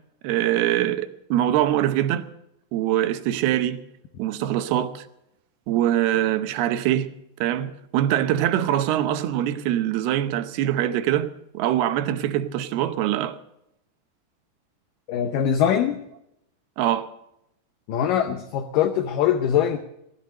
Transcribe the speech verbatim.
آه، الموضوع مقرف جدا واستشاري ومستخلصات ومش عارف ايه، فاهم؟ وانت انت بتحب الخرسانه اصلا وليك في الديزاين بتاع السيل وحاجات زي كده، او عامه فكره التشطيبات ولا لا؟ آه، كديزاين. اه. ما هو انا فكرت في حوار الديزاين